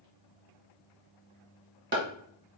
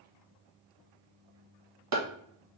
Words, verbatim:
(no speech)